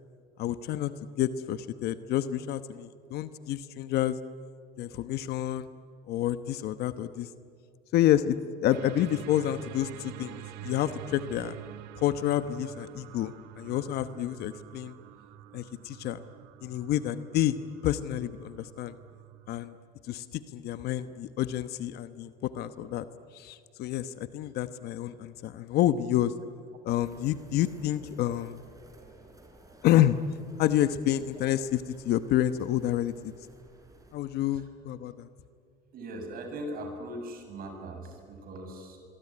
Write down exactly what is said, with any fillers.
I would try not to get frustrated. Just reach out to me. Don't give strangers your information or this or that or this. So yes, it, I, I believe it falls down to those two things. You have to check their cultural beliefs and ego, and you also have to be able to explain like a teacher in a way that they personally will understand, and it will stick in their mind the urgency and the importance of that. So yes, I think that's my own answer. And what would be yours? Um, do you do you think um how do you explain internet safety to your parents or older relatives? How would you go about that? Yes, I think approach matters because